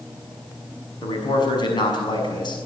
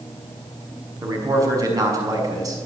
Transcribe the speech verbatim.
The reporter did not like this.